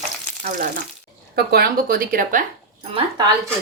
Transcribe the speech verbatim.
அவ்வளோதான். இப்போ குழம்பு கொதிக்கிறப்ப நம்ம தாளித்து